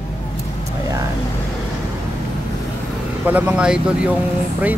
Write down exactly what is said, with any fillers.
Ayan. Pala mga idol yung frame.